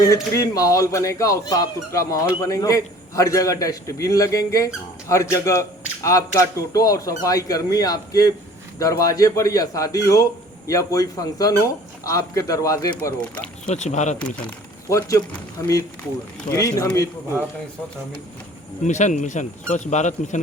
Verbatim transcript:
बेहतरीन माहौल बनेगा और साफ सुथरा माहौल बनेंगे। हर जगह डस्टबिन लगेंगे, हर जगह आपका टोटो और सफाई कर्मी आपके दरवाजे पर, या शादी हो या कोई फंक्शन हो, आपके दरवाजे पर होगा। स्वच्छ भारत मिशन, स्वच्छ हमीरपुर, ग्रीन हमीरपुर, स्वच्छ हमीरपुर मिशन मिशन स्वच्छ भारत मिशन